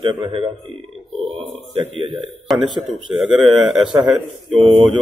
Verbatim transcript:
रहेगा कि इनको क्या किया जाए। निश्चित रूप से अगर ऐसा है तो जो